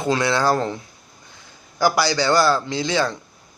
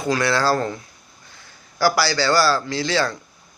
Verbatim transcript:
คุณเลยนะครับผมก็ไปแบบว่ามีเรื่อง